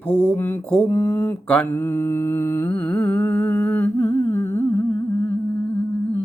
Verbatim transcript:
ภูมิคุ้มกัน